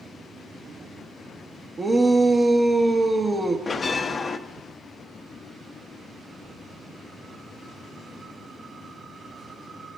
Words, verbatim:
Ooh.